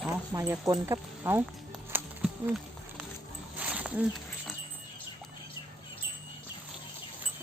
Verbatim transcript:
เอามายากลครับเอาอืมอืม